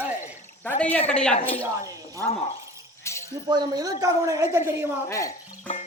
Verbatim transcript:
தடையே கிடையாது. ஆமா, இப்போ நம்ம எதற்காக உனக்கு அழைத்த தெரியுமா?